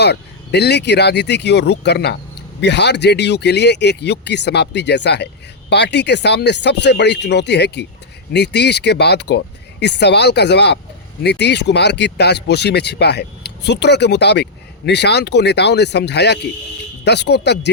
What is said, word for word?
और दिल्ली की राजनीति की ओर रुख करना बिहार जेडीयू के लिए एक युग की समाप्ति जैसा है। पार्टी के सामने सबसे बड़ी चुनौती है कि नीतीश के बाद कौन। इस सवाल का जवाब नीतीश कुमार की ताजपोशी में छिपा है। सूत्रों के मुताबिक निशांत को नेताओं ने समझाया कि दशकों तक